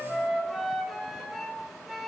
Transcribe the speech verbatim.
(no speech)